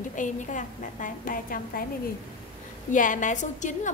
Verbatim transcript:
giúp em nhé các bạn. Mã tám ba trăm tám mươi nghìn. Dạ mã số chín là